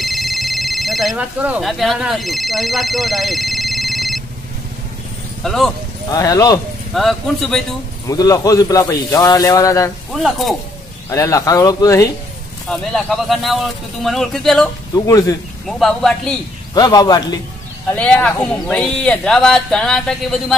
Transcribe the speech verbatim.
તમે વાત કરો તમે વાત કરો ડાયરેક્ટ. હેલો. હા હેલો. કોણ છું ભાઈ તું? હું તો લખો છું પેલા પૈસા લેવાના હતા. કોણ લખો? અરે લખાણ ઓળખતું નહીં? અમે લખા બખા ના ઓળખતું. તું મને ઓળખી પેલો? તું કોણ છે? હું બાબુ બાટલી. કયો બાબુ બાટલી? અલે આખું મુંબઈ, હૈદરાબાદ, કર્ણાટક એ બધું